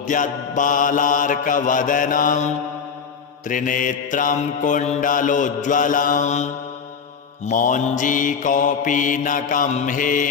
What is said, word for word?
द्यद्बालार्कवदनं त्रिनेत्रं कुण्डलोज्ज्वलं मौञ्जीकौपीनकं हे